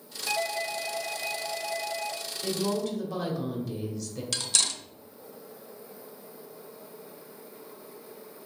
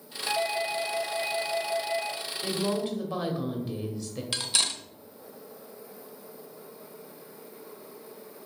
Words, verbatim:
They belong to the bygone days. They